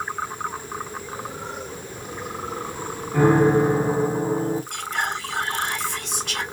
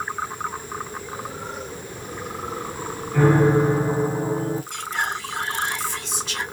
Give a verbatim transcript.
You know your life is just